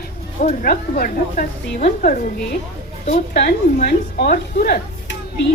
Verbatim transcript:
और रक्तवर्धक का सेवन करोगे तो तन, मन और सूरत